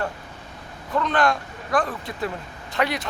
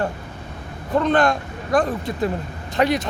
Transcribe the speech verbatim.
코로나가 없기 때문에 자기 자